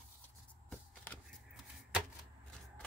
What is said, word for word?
(no speech)